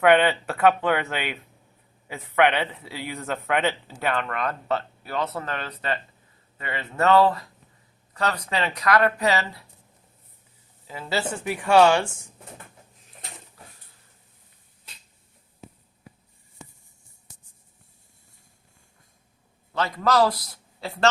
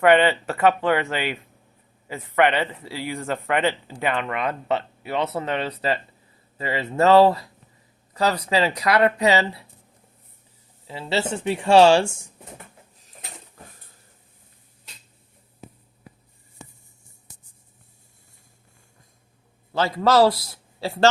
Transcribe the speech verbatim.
fretted, the coupler is a is fretted. It uses a fretted down rod, but you also notice that there is no clevis pin and cotter pin, and this is because like most, if not